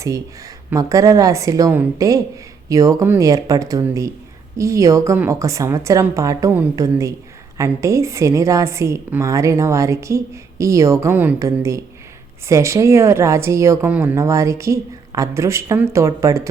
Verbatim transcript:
రాశి మకర రాశిలో ఉంటే యోగం ఏర్పడుతుంది. ఈ యోగం ఒక సంవత్సరం పాటు ఉంటుంది. అంటే శని రాశి మారిన వారికి ఈ యోగం ఉంటుంది. శశయ రాజయోగం ఉన్నవారికి అదృష్టం తోడ్పడుతుంది.